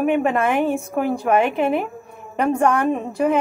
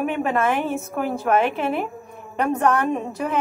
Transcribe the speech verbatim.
में बनाएं, इसको एंजॉय करें। रमज़ान जो है